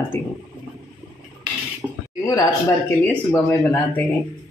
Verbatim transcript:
बनाती हूँ। वो रात भर के लिए सुबह में बनाते हैं।